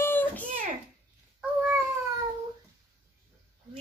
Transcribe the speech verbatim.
Thanks. Here.